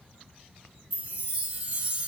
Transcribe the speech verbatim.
(no speech)